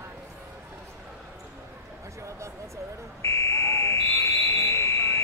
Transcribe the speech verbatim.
Aren't you all about once already?